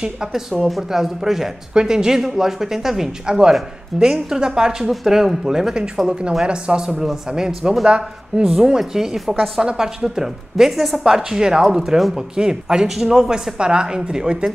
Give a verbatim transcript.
a pessoa por trás do projeto. Ficou entendido? Lógica oitenta vinte. Agora, dentro da parte do trampo, lembra que a gente falou que não era só sobre lançamentos? Vamos dar um zoom aqui e focar só na parte do trampo. Dentro dessa parte geral do trampo aqui, a gente de novo vai separar entre oitenta